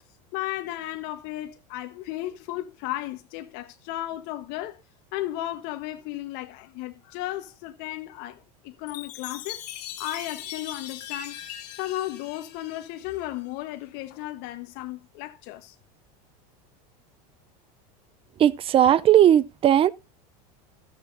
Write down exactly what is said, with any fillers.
By the end of it, I paid full price, tipped extra out of guilt, and walked away feeling like I had just attended uh, economic classes. I actually understand somehow those conversations were more educational than some lectures. Exactly. Then